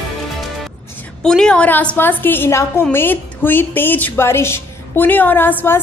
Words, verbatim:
पुणे और आसपास के इलाकों में हुई तेज बारिश। पुणे और आसपास